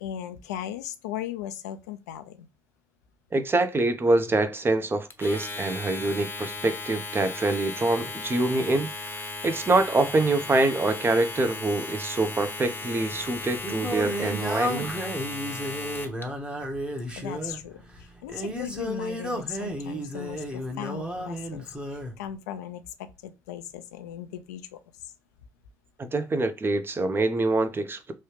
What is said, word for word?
and Kaya's story was so compelling. Exactly, it was that sense of place and her unique perspective that really drawn, drew me in. It's not often you find a character who is so perfectly suited to People their think I'm environment. crazy, but I'm not really That's sure. true. And it's a It's good a reminder little that sometimes the most hazy, even though profound I'm in the lessons floor. come from unexpected places and individuals. Uh, Definitely, it's uh, made me want to exp-